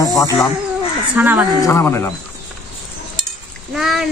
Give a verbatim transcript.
বাটলাম, ছানা বানাইলাম ছানা বানাইলাম না